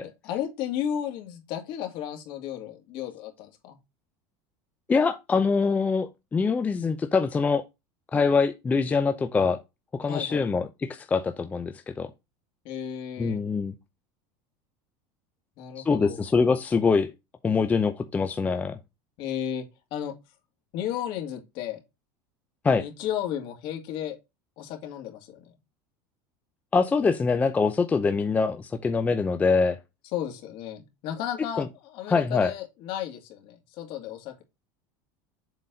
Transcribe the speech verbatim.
あれってニューオーリンズだけがフランスの領土領土だったんですか？いや、あの、ニューオーリンズと多分その界隈、ルイジアナとか、他の州はいはい。もいくつかあったと思うんですけど。うんええ、うん。なるそうですね、ほど。それがすごい思い出に残ってますね。ええ、あの、ニューオーリンズって、はい。日曜日も平気でお酒飲んでますよね。あ、そうですね、なんかお外でみんなお酒飲めるので、そうですよね。なかな結構かアメリカはいはい。でないですよね。外でお酒